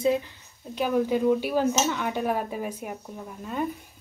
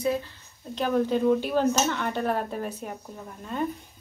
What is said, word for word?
से क्या बोलते हैं रोटी बनता है ना, आटा लगाते हैं वैसे आपको लगाना है।